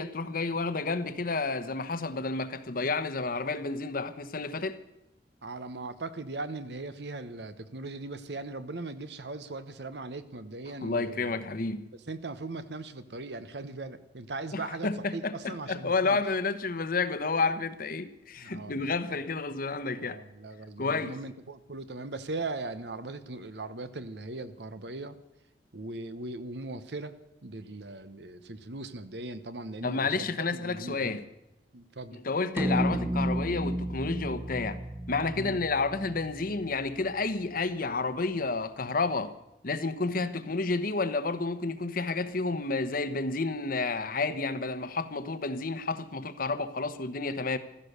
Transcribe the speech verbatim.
تروح جاي واخده جنب كده زي ما حصل، بدل ما كانت تضيعني زي ما العربيه البنزين ضيعتني السنه اللي فاتت. على ما اعتقد يعني اللي هي فيها التكنولوجيا دي، بس يعني ربنا ما تجيبش حوادث والف سلامه عليك مبدئيا. الله يكرمك حبيبي. بس انت المفروض ما تنامش في الطريق، يعني خلي بالك انت عايز بقى حاجه تصحيك اصلا عشان ما هو الواحد ما تنامش. بينامش بمزاجه، ده هو عارف انت ايه اه بتغفل كده غصب عنك يعني. لا غصب عنك، المهم كويس. انت فوق كله تمام. بس هي يعني العربيات التكنو- العربيات اللي هي الكهربائيه و- و- وموفره لل- في الفلوس مبدئيا طبعا، طب لان معلش خليني اسالك التكنولوجيا. سؤال. اتفضل. انت قلت العربيات الكهربائيه والتكنولوجيا وبتاع، معنى كده ان العربيات البنزين يعني كده اي اي عربيه كهرباء لازم يكون فيها التكنولوجيا دي، ولا برضو ممكن يكون في حاجات فيهم زي البنزين آه، عادي، يعني بدل ما حط موتور بنزين حاطط موتور كهرباء وخلاص والدنيا تمام؟